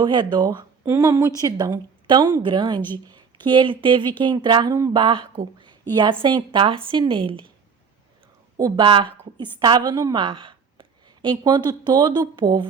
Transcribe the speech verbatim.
ao redor uma multidão tão grande que ele teve que entrar num barco e assentar-se nele. O barco estava no mar, enquanto todo o povo